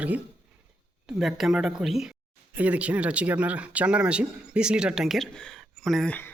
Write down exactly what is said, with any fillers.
আর কি ব্যাক ক্যামেরাটা করি। এই যে দেখছেন এটা হচ্ছে কি আপনার চার নাম্বার মেশিন, বিশ লিটার ট্যাঙ্কের, মানে